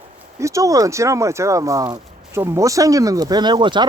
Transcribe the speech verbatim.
이쪽은 지난번에 제가 막 좀 못생기는 거 빼내고 잘